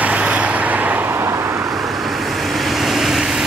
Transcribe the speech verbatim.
(no speech)